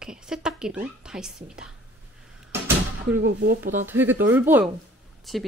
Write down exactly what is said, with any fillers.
이렇게 세탁기도 다 있습니다. 그리고 무엇보다 되게 넓어요, 집이.